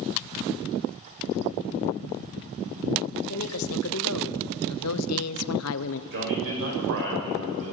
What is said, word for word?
Can you just look at the road? Those days when highwaymen... Johnny did not cry.